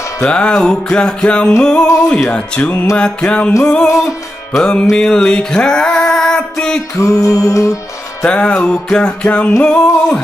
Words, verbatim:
Tahukah kamu, ya cuma kamu pemilik hatiku. Tahukah kamu